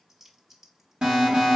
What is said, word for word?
(no speech)